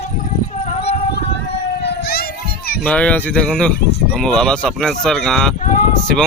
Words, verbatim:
भाई असि देखो हम बाबा स्वप्नेश्वर गाँ शिव